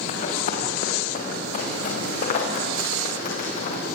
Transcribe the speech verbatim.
(no speech)